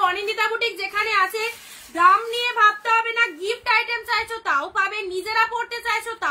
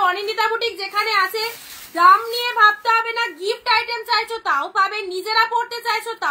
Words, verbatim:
Anindita boutique যেখানে আছে, দাম নিয়ে ভাবতে হবে না, গিফট আইটেম চাইছো তাও পাবে, নিজেরা পড়তে চাইছো